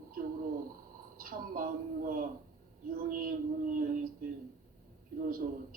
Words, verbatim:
적으로 참 마음과 영의 눈이 열릴 때 비로소